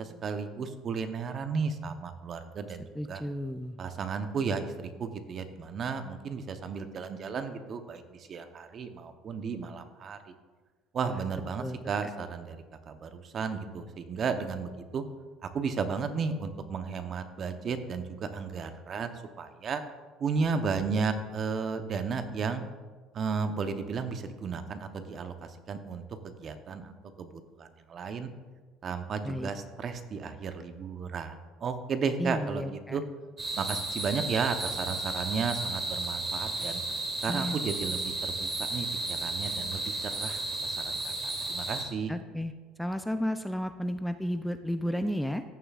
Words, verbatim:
sekaligus kulineran nih sama keluarga dan juga Setuju. pasanganku ya, istriku gitu ya, di mana mungkin bisa sambil jalan-jalan gitu, baik di siang hari maupun di malam hari. Wah, Wah, bener banget betul sih tuh, Kak, Kak. saran dari Kakak barusan gitu. Sehingga dengan begitu aku bisa banget nih untuk menghemat budget dan juga anggaran supaya punya banyak eh, dana yang eh, boleh dibilang bisa digunakan atau dialokasikan untuk kegiatan atau kebutuhan yang lain tanpa juga Baik. stres di akhir liburan. Oke deh Kak, kalau Iya, gitu Kak. makasih banyak ya atas saran-sarannya sangat bermanfaat dan sekarang aku jadi lebih terbuka nih pikirannya dan lebih cerah atas saran Kakak. Terima kasih. Oke, sama-sama, selamat menikmati hibur liburannya ya.